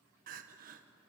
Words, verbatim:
(no speech)